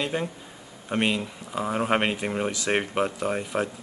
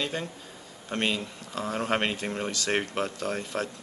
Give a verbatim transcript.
anything. I mean, uh, I don't have anything really saved, but uh, if I